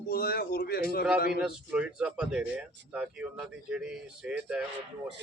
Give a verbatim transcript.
ਇੰਟਰਾਵੀਨਸ fluids ਆਪਾਂ ਦੇ ਰਹੇ ਹਾਂ ਤਾਂ ਕਿ ਉਹਨਾਂ ਦੀ ਜਿਹੜੀ ਸਿਹਤ ਹੈ ਉਹਨੂੰ ਅਸੀਂ